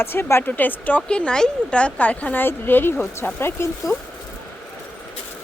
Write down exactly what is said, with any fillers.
আছে বাট ওটা স্টকে নাই, ওটা কারখানায় রেডি হচ্ছে। আপনারা কিন্তু